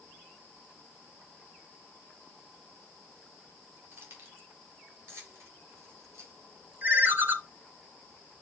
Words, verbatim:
(no speech)